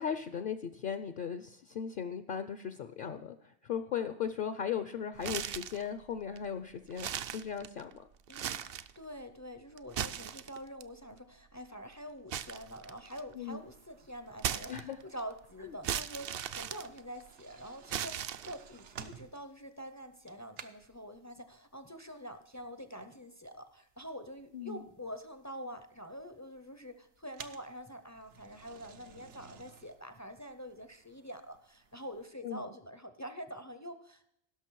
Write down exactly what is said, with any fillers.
开始的那几天，你的心心情一般都是怎么样的？说会会说还有是不是还有时间，后面还有时间，会这样想吗？对对，就是我之前遇到任务，我想说，哎，反正还有五天呢，然后还有还有四天呢，哎，反正不着急，等到时候等这两天再写。然后其实就一直到就是单干前两天的时候，我就发现，啊，就剩两天了，我得赶紧写了。然后我就又磨蹭到晚上，又又又就是拖延到晚上，想，哎呀，反正还有两天，明天早上再写吧。反正现在都已经十一点了，然后我就睡觉去了。然后第二天早上又